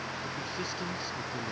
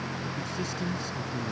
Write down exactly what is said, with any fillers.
The persistence of the